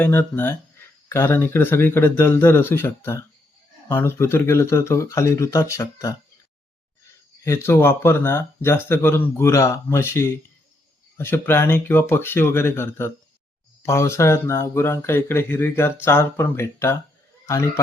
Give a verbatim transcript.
नाही, कारण इकडे सगळीकडे दलदल असू शकता. माणूस भितर गेलो तर तो खाली रुताक शकता. हेचो वापर ना जास्त करून गुरा, म्हशी असे प्राणी किंवा पक्षी वगैरे करतात. पावसाळ्यात ना गुरांका इकडे हिरवीगार चार पण भेटता आणि